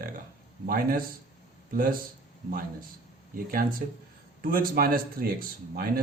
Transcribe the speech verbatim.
जाएगा minus plus minus, ये cancel, to x minus three x minus